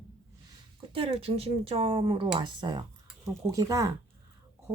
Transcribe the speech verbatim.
끝에를 중심점으로 왔어요. 그럼 고기가